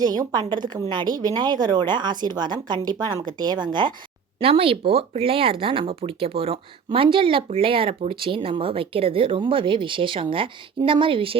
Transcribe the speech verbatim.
இதையும் பண்ணுறதுக்கு முன்னாடி விநாயகரோட ஆசீர்வாதம் கண்டிப்பாக நமக்கு தேவைங்க. நம்ம இப்போது பிள்ளையார் தான் நம்ம பிடிக்க போகிறோம். மஞ்சளில் பிள்ளையாரை பிடிச்சி நம்ம வைக்கிறது ரொம்பவே விசேஷங்க. இந்த மாதிரி விசேஷ